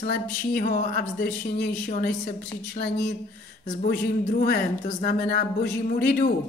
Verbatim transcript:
lepšího a vzdešenějšího, než se přičlenit s božím druhem, to znamená božímu lidu.